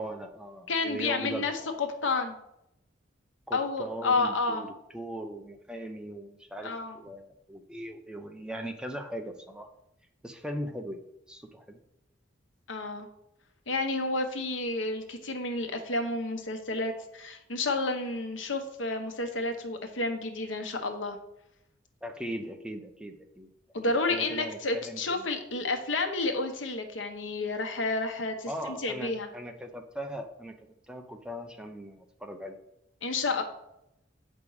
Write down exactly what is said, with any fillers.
اه لا اه كان بيعمل رياضة. نفسه قبطان. او قبطان اه اه ودكتور ومحامي ومش عارف اه و- وايه وايه وايه يعني كذا حاجة الصراحة. بس فيلم حلو يعني قصته حلوة. اه يعني هو في الكثير من الافلام والمسلسلات. ان شاء الله نشوف مسلسلات وافلام جديدة ان شاء الله. أكيد أكيد أكيد أكيد أكيد كده وضروري كده انك ت- هنتكلم تشوف تاني. ال- الافلام اللي قلت لك، يعني راح راح اه تستمتع أنا بيها. أنا كتبتها أنا كتبتها كلها عشان أتفرج عليها. ان شاء الله.